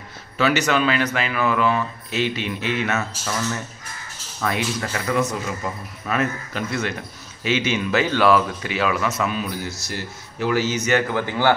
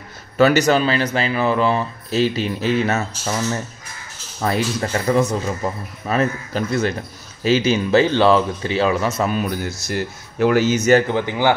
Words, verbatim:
Twenty seven minus nine வரும் eighteen எயிட்டீனா seven ஆ eighteen தான் கரெக்டாக தான் சொல்கிறேன்ப்பா, நானே கன்ஃபியூஸ் ஆகிட்டேன். எயிட்டீன் பை லாக் த்ரீ, அவ்வளோதான் சம் முடிஞ்சிருச்சு. எவ்வளோ ஈஸியாக இருக்குது பார்த்தீங்களா?